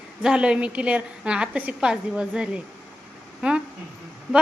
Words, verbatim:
झालोय मी क्लिअर. आताशी पाच दिवस झाले. हां